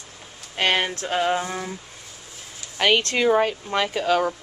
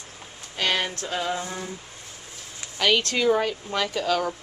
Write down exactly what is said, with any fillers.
And um, I need to write Micah a